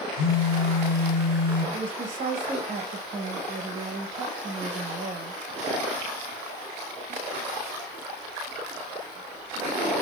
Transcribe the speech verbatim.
It was precisely at the point where the man kept moving away.